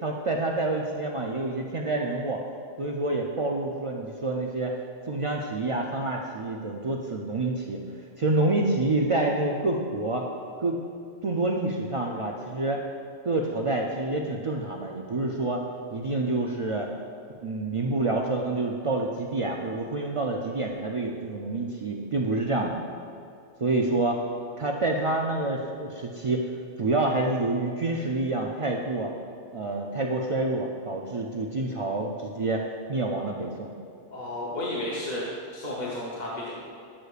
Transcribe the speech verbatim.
他在他在位期间嘛，也有一些天灾人祸，所以说也暴露出了你说的那些松江起义啊、康纳起义等多次农民起义。其实农民起义在这个各国各众多历史上是吧？其实各个朝代其实也挺正常的，也不是说一定就是嗯民不聊生，就到了极点或者说昏庸到了极点才会有这种农民起义，并不是这样的。所以说他在他那个时期，主要还是由于军事力量太过呃太过衰弱，导致就金朝直接灭亡了北宋。哦，我以为是宋徽宗他比较